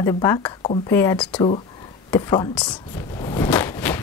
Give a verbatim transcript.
the back compared to the front.